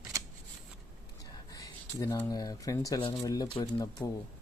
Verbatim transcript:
இது நாங்கள் ஃப்ரெண்ட்ஸ் எல்லோரும் வெளில போயிருந்தப்போ